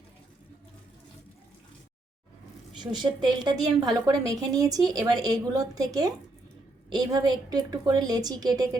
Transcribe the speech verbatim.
সর্ষের তেলটা দিয়ে আমি ভালো করে মেখে নিয়েছি। এবার এইগুলোর থেকে এইভাবে একটু একটু করে লেচি কেটে কেটে